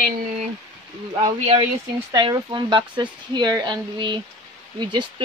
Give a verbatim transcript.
And uh, we are using styrofoam boxes here, and we we just